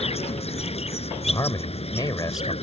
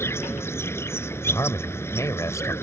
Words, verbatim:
The Harmony may rest